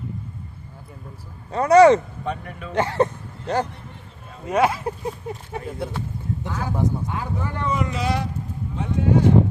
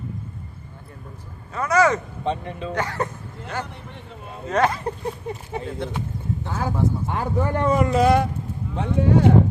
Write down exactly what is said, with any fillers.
పన్నెండు ఆరు దోల వాళ్ళు మళ్ళీ